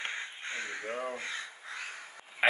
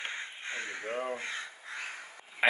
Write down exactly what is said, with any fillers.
There you go.